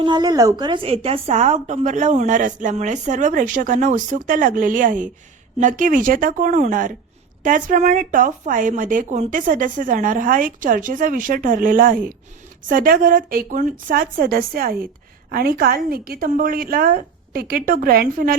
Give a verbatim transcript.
Finale लवकरच येत्या सहा ऑक्टोबरला होणार असल्यामुळे सर्व प्रेक्षकांना उत्सुकता लागलेली आहे. नक्की विजेता कोण होणार? त्याचप्रमाणे टॉप फाईव्ह मध्ये कोणते सदस्य जाणार हा एक चर्चेचा विषय ठरलेला आहे. सध्या घरात एकूण सात सदस्य आहेत आणि काल निकी तंबोळीला तिकीट टू ग्रँड फिनाले